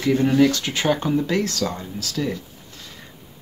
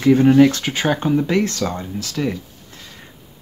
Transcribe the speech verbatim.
given an extra track on the B side instead.